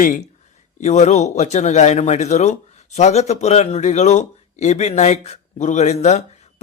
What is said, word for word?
ಇವರು ವಚನ ಗಾಯನ ಮಾಡಿದರು. ಸ್ವಾಗತಪುರ ನುಡಿಗಳು ಎ ಬಿ ನಾಯ್ಕ್ ಗುರುಗಳಿಂದ.